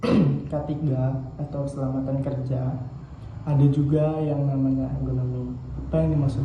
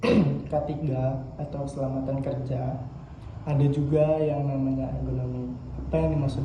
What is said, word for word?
K tiga atau keselamatan kerja. Ada juga yang namanya ergonomi. Apa yang dimaksud